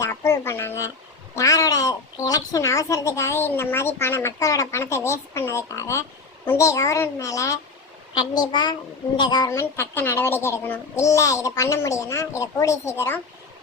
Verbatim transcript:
Approve பண்ணாங்க. யாரோட election அவசரத்துக்காக இந்த மாதிரி பணம் மக்களோட பணத்தை வேஸ்ட் பண்ணதுக்காக முந்தைய கவர்மெண்ட் மேலே கண்டிப்பாக இந்த கவர்மெண்ட் தக்க நடவடிக்கை எடுக்கணும். இல்லை இதை பண்ண முடியும்னா இதை கூடிய சீக்கிரம்